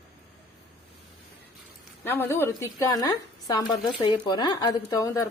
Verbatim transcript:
நான் வந்து ஒரு திக்கான சாம்பார் தான் செய்ய போறேன். அதுக்கு தகுந்த